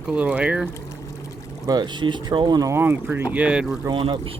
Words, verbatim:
A little air, but she's trolling along pretty good. We're going up